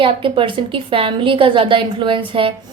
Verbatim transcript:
आपके पर्सन की फैमिली का ज़्यादा इन्फ्लुएंस है,